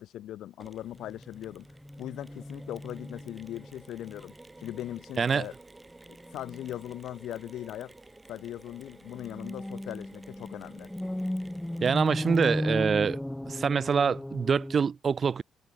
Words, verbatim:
paylaşabiliyordum, anılarımı paylaşabiliyordum. Bu yüzden kesinlikle okula gitmeseydim diye bir şey söylemiyorum. Çünkü benim için yani... e, sadece yazılımdan ziyade değil hayat. Sadece yazılım değil, bunun yanında sosyalleşmek de çok önemli. Yani ama şimdi e, sen mesela dört yıl okul okuyorsun.